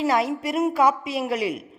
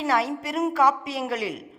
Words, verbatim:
நாயின் பெருங்காப்பியங்களில்